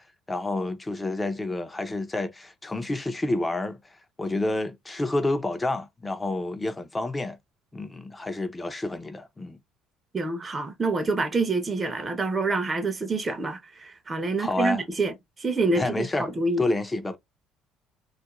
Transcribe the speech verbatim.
然后就是在这个还是在城区市区里玩儿，我觉得吃喝都有保障，然后也很方便，嗯，还是比较适合你的，嗯，行，好，那我就把这些记下来了，到时候让孩子自己选吧。好嘞，那非常好啊，感谢，谢谢你的哎，建议和好没事儿，主意。多联系，拜拜。